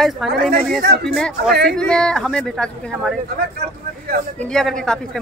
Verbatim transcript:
finally में भी है सीपी में, और सीपी में हमें बैठा चुके हैं हमारे इंडिया करके काफी